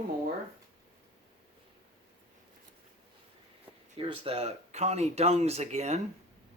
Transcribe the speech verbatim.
more. Here's the Connie Dungs again.